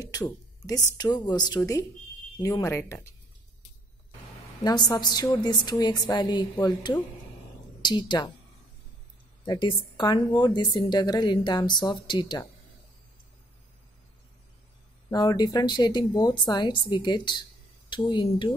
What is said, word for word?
two. This two goes to the numerator. Now substitute this two x value equal to theta. That is, convert this integral in terms of theta. Now differentiating both sides, we get two into